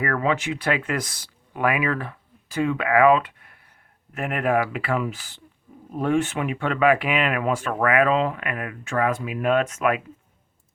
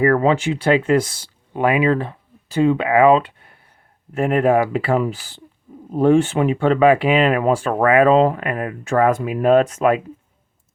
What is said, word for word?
Here, once you take this lanyard tube out, then it uh, becomes loose when you put it back in, and it wants to rattle, and it drives me nuts. Like,